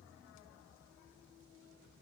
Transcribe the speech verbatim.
(no speech)